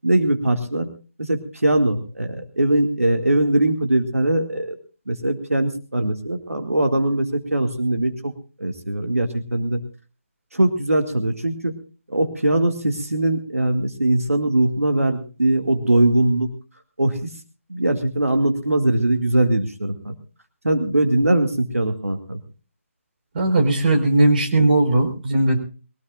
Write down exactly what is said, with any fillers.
Ne gibi parçalar? Mesela piyano. E, Evan, e, Evan Grinko diye bir tane e, mesela piyanist var mesela. Abi, o adamın mesela piyanosunu dinlemeyi çok e, seviyorum. Gerçekten de çok güzel çalıyor. Çünkü o piyano sesinin yani mesela insanın ruhuna verdiği o doygunluk, o his gerçekten anlatılmaz derecede güzel diye düşünüyorum ben. Sen böyle dinler misin piyano falan abi? Kanka bir süre dinlemişliğim oldu. Bizim de